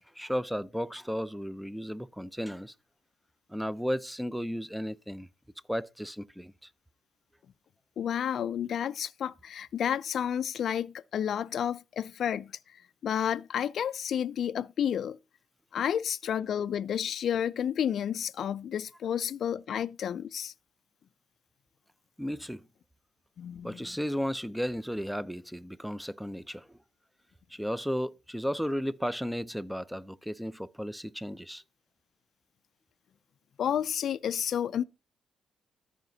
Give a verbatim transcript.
Shops at box stores with reusable containers and avoid single use anything. It's quite disciplined. Wow, that's fu- that sounds like a lot of effort, but I can see the appeal. I struggle with the sheer convenience of disposable items. Me too. But she says once you get into the habit, it becomes second nature. She also she's also really passionate about advocating for policy changes. Policy is so